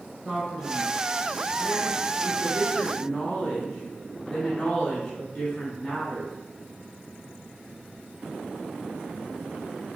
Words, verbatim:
thought community. It's a different knowledge than a knowledge of different matters.